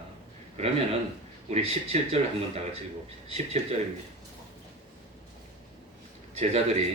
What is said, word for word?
그러면은 우리 십칠 절 한번 다 같이 읽어봅시다. 십칠 절입니다. 제자들이